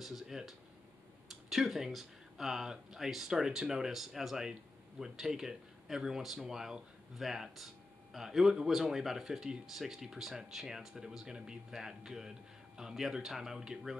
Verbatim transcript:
this is it. Two things uh, I started to notice as I would take it every once in a while, that uh, it, w it was only about a fifty to sixty percent chance that it was going to be that good. Um, the other time I would get really